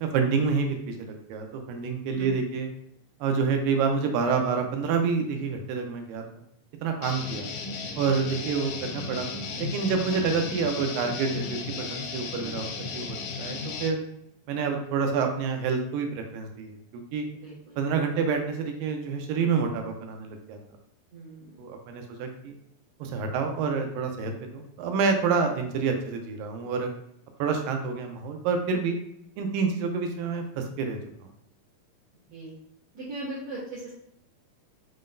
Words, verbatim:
मैं फंडिंग में ही फिर पीछे रह गया। तो फंडिंग के लिए हुँ। देखिए अ, जो है कई बार मुझे बारह बारह पंद्रह भी देखिए घंटे तक मैं गया था। इतना काम किया और देखिए वो करना पड़ा। लेकिन जब मुझे लगा कि अब टारगेट पचास परसेंट से ऊपर मेरा अचीव हो चुका है, तो फिर मैंने अब थोड़ा-सा अपने हेल्थ को भी प्रेफ़रेंस दी है। क्योंकि बिल्कुल। पंद्रह घंटे बैठने से देखिए जो है शरीर में मोटापापन आने लग गया था। तो हुँ। अब मैंने सोचा कि उसे हटाओ और थोड़ा सेहत पे दो। तो अब मैं थोड़ा दिनचर्या अच्छे से जी रहा हूँ और अब थोड़ा शांत हो गया माहौल, पर फिर भी इन तीन चीज़ों के बीच में मैं फँस के रह चुका हूँ। जी। देखिए, मैं बिल्कुल अच्छे से